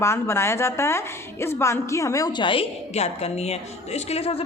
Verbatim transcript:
बांध बनाया जाता है। इस बांध की हमें ऊंचाई ज्ञात करनी है। तो इसके लिए सबसे